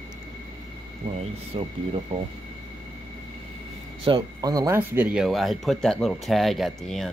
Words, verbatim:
Well, he's so beautiful. So, on the last video, I had put that little tag at the end.